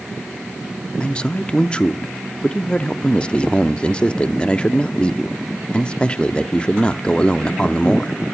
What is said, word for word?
I am sorry to intrude, but you heard how earnestly Holmes insisted that I should not leave you, and especially that you should not go alone upon the moor.